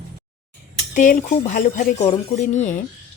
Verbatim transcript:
তেল খুব ভালোভাবে গরম করে নিয়ে